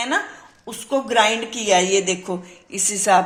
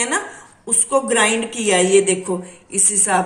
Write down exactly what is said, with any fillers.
है ना, उसको ग्राइंड किया, ये देखो इस हिसाब